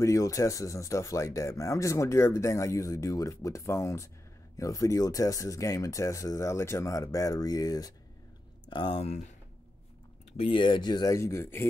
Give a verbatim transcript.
video testers and stuff like that, man. I'm just going to do everything I usually do with, with the phones. You know, video testers, gaming testers. I'll let y'all know how the battery is. Um, but yeah, just as you could hear,